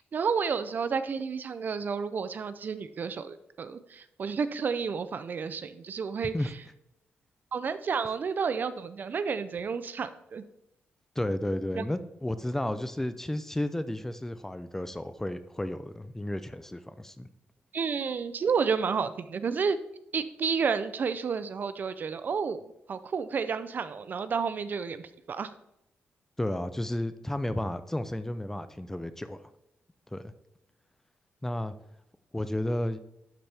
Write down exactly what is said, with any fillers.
然后我有时候在 K T V 唱歌的时候，如果我唱到这些女歌手的歌，我就会刻意模仿那个声音，就是我会，好难讲哦，那个到底要怎么讲？那个人只能用唱的。对对对，那我知道，就是其实其实这的确是华语歌手会会有的音乐诠释方式。嗯，其实我觉得蛮好听的，可是一第一个人推出的时候就会觉得哦，好酷，可以这样唱哦，然后到后面就有点疲乏。对啊，就是他没有办法，这种声音就没办法听特别久了。对，那我觉得